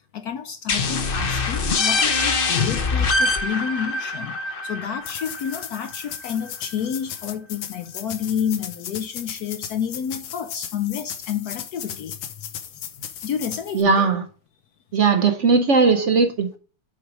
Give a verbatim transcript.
I kind of started asking what it would look like to breathe in motion. So that shift, you know, that shift kind of changed how I treat my body, my relationships, and even my thoughts on rest and productivity. Do you resonate with it? Yeah, yeah, definitely I resonate with.